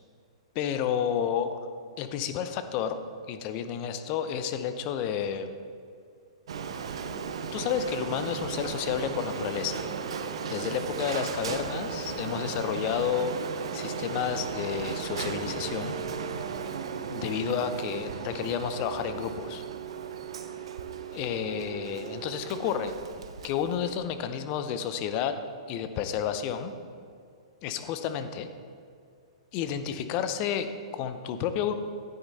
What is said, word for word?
Pero el principal factor que interviene en esto es el hecho de... Tú sabes que el humano es un ser sociable por naturaleza. Desde la época de las cavernas hemos desarrollado sistemas de sociabilización debido a que requeríamos trabajar en grupos. Eh, entonces, ¿qué ocurre? Que uno de estos mecanismos de sociedad y de preservación es justamente identificarse con tu propio